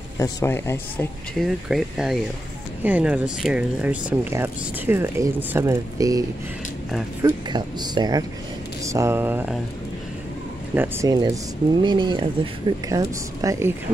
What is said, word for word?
That's why I stick to Great Value. Yeah, I noticed here there's some gaps too in some of the uh, fruit cups there. So, uh, not seeing as many of the fruit cups, but you can